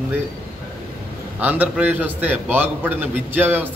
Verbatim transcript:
ఆంధ్రప్రదేశ్ వస్తే బాగుపడిన విద్యా వ్యవస్థ